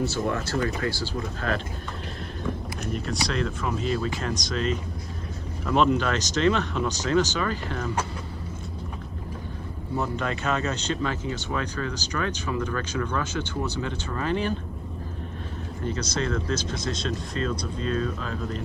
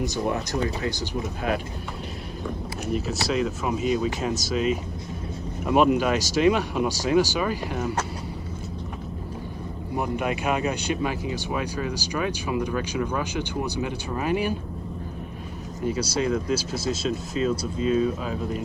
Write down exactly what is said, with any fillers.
or artillery pieces would have had. And you can see that from here we can see a modern day steamer, or not steamer, sorry, um, modern day cargo ship making its way through the straits from the direction of Russia towards the Mediterranean. And you can see that this position fields a view over the